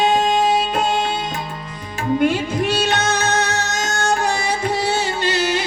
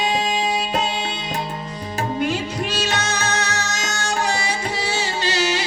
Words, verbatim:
Mithila